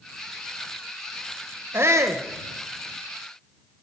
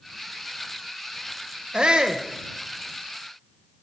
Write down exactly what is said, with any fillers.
Hey!